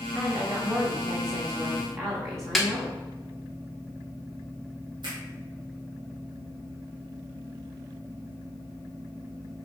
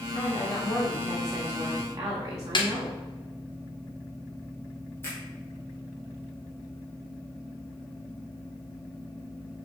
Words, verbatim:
How did I not know that you had the same tolerance to calories? I know.